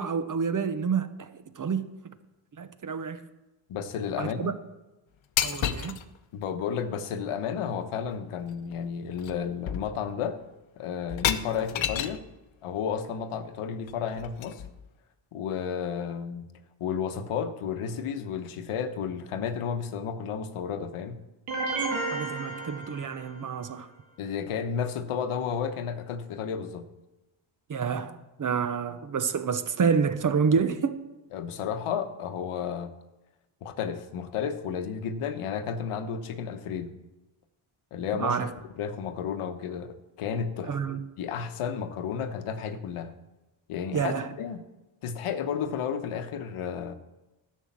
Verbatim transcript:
او او ياباني، انما ايطالي لا كتير قوي يا اخي. بس على كده للأمانة بقى. اه ايه. بقول لك بس للأمانة هو فعلا كان يعني ال- ال- المطعم ده آه، ليه فرع في إيطاليا، أو هو أصلا مطعم إيطالي ليه فرع هنا في مصر. و... والوصفات والريسيبيز والشيفات والخامات اللي هم بيستخدموها كلها مستوردة، فاهم؟ حاجه زي ما الكتاب بتقول يعني بمعنى صح. إذا كان نفس الطبق ده هو هو كأنك أكلته في إيطاليا بالظبط. ياه ده، بس بس تستاهل انك تدفع أربعين جنيه. بصراحة هو مختلف مختلف ولذيذ جدا. يعني أنا أكلت من عنده تشيكن ألفريدو، اللي هي مشروم عارف. فراخ ومكرونة وكده، كانت تحفة. أمم. دي أحسن مكرونة أكلتها في حياتي كلها. يعني حاسس إن ياه. هي تستحق برضه في الأول وفي الآخر.